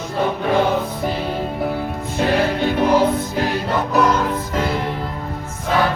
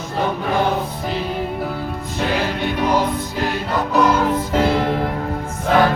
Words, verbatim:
Dąbrowski, z ziemi włoskiej do Polski.